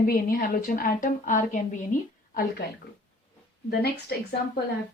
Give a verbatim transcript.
be any halogen atom, R can be any alkyl group. The next example I have